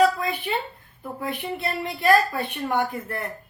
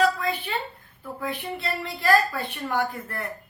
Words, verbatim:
Question, तो question can में क्या है, क्वेश्चन मार्क इज देयर।